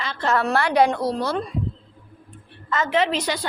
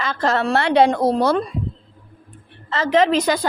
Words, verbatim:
agama dan umum agar bisa